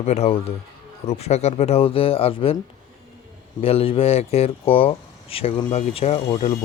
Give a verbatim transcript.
carpet হাউসে Rupsa carpet হাউসে আসবেন বিয়াল্লিশ বাই একের ক সেগুন বাগিচা হোটেল